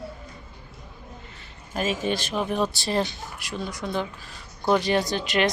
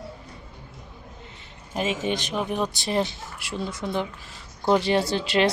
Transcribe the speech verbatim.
আর এখানে সবই হচ্ছে সুন্দর সুন্দর গর্জিয়াস ড্রেস।